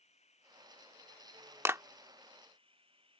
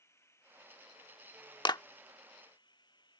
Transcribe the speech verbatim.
(no speech)